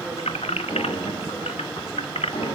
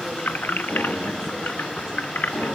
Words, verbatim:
(no speech)